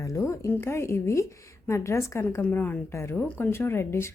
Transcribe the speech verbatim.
ఇంకా ఇవి మద్రాస్ కనకాంబరం అంటారు, కొంచెం రెడ్డిష్